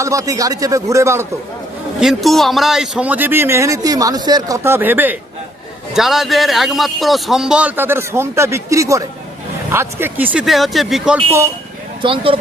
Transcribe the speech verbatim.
লালবাতি গাড়ি চেপে ঘুরে বেড়াতো। কিন্তু আমরা এই শ্রমজীবী মেহনতি মানুষের কথা ভেবে যারাদের একমাত্র সম্বল তাদের শ্রমটা বিক্রি করে আজকে কৃষিতে হচ্ছে বিকল্প যন্ত্র